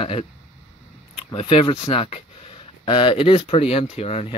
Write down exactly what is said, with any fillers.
It. My favorite snack. Uh, it is pretty empty around here.